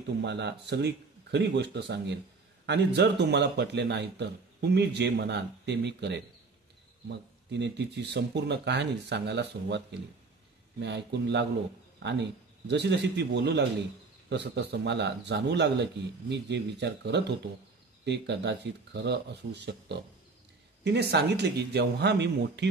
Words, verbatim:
तुम्हाला सगळी खरी गोष्ट सांगेन आणि जर तुम्हाला पटले नाही तर तुम्ही जे म्हणाल ते मी करेन. मग तिने तिची संपूर्ण कहाणी सांगायला सुरुवात केली. मी ऐकून लागलो आणि जशी जशी ती बोलू लागली तसं तसं मला जाणवू लागलं की मी जे विचार करत होतो ते कदाचित खरं असू शकतं. तिने सांगितले की जेव्हा मी मोठी